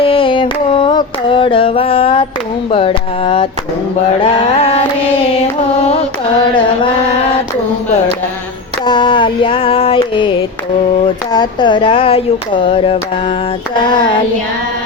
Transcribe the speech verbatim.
હો કડવા તુંબડા તુંબડા રે હો કડવા તુંબડા ચાલ્યા એ તો જાતરાયું કરવા ચાલ્યા